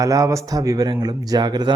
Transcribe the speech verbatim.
കാലാവസ്ഥാ വിവരങ്ങളും ജാഗ്രതാ